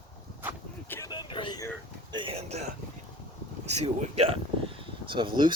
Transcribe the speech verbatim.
Get under here and uh, see what we've got. So I've loosed